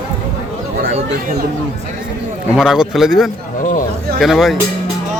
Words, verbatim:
আমার আগত ফেলে দিবেন কেন ভাই?